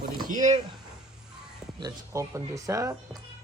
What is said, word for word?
Put it here. Let's open this up.